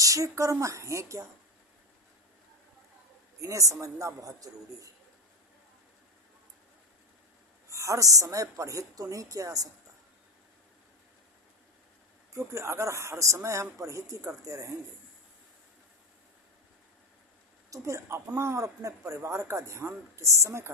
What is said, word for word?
अच्छे कर्म हैं क्या, इन्हें समझना बहुत जरूरी है। हर समय परहित तो नहीं किया जा सकता, क्योंकि अगर हर समय हम परहित ही करते रहेंगे तो फिर अपना और अपने परिवार का ध्यान किस समय कर